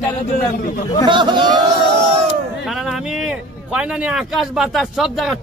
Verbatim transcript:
কারণ আমি কয়না নিয়ে আকাশ বাতাস সব জায়গা